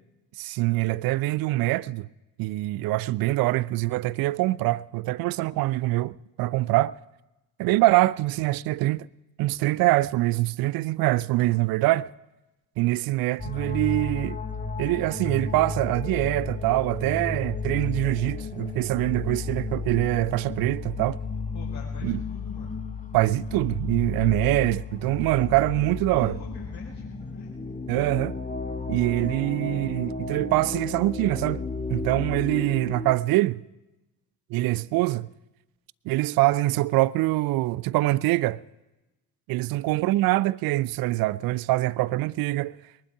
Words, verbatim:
Sim, ele até vende um método e eu acho bem da hora, inclusive eu até queria comprar. Tô até conversando com um amigo meu para comprar. É bem barato, tipo assim, acho que é trinta uns trinta reais por mês, uns trinta e cinco reais por mês, na verdade. E nesse método ele, ele assim, ele passa a dieta, tal, até treino de jiu-jitsu. Eu fiquei sabendo depois que ele é, ca- ele é faixa preta, tal. Pô, o cara faz de E tudo, mano. faz de tudo. E é médico. Então, mano, um cara muito da hora. Pô, fico médico também. Aham. E ele, então ele passa assim essa rotina, sabe? Então ele, na casa dele, ele e a esposa, eles fazem seu próprio, tipo a manteiga, eles não compram nada que é industrializado. Então eles fazem a própria manteiga.